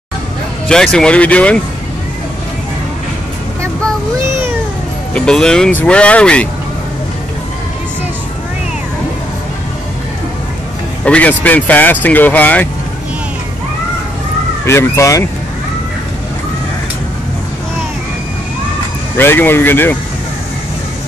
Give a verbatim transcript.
Jackson, what are we doing? The balloons. The balloons? Where are we? This is real. Are we going to spin fast and go high? Yeah. Are you having fun? Yeah. Reagan, what are we going to do?